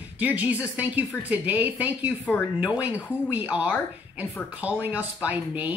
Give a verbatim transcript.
Dear Jesus, thank you for today. Thank you for knowing who we are and for calling us by name.